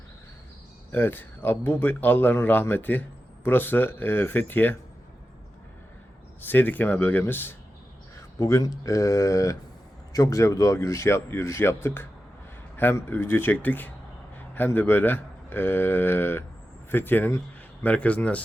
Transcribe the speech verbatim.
Evet, bu Allah'ın rahmeti. Burası e, Fethiye Seyrikemer bölgemiz. Bugün e, çok güzel bir doğa yürüyüşü, yap, yürüyüşü yaptık. Hem video çektik hem de böyle e, Fethiye'nin merkezinden